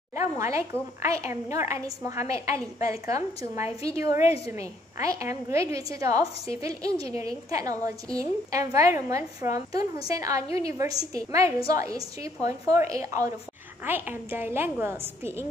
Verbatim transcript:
Assalamualaikum, I am Nur Anis Mohammed Ali. Welcome to my video resume. I am graduated of Civil Engineering Technology in Environment from Tun Hussein An University. My result is three point four eight out of four. I am bilingual, speaking